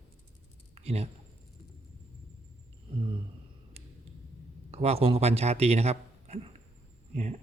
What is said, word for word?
นี่นะว่าคงกระพันชาตรีนะครับเนี่ย